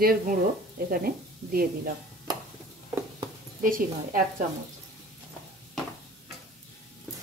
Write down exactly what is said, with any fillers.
জিরের গুঁড়ো এখানে দিয়ে দিলাম, বেশি নয়, এক চামচ।